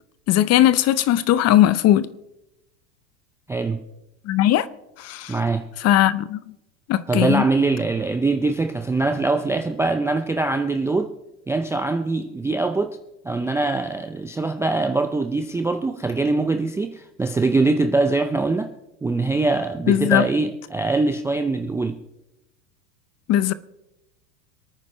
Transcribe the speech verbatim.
إذا كان السويتش مفتوح أو مقفول. حلو. معايا؟ معاك. ف فده اللي اوكي. عامل لي ال- ال- دي دي الفكره، في ان انا في الاول وفي الاخر بقى ان انا كده عندي اللود ينشا عندي في اوتبوت، او ان انا شبه بقى برضو دي سي، برضو خارجه لي موجه دي سي بس ريجوليتد بقى زي ما احنا قلنا، وان هي بتبقى بالظبط. ايه اقل شويه من الاولى. بالظبط.